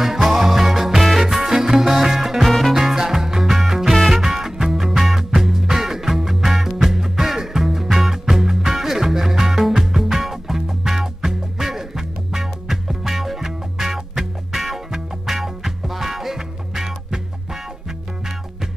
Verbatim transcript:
(no speech)